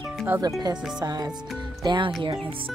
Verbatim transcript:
other pesticides down here and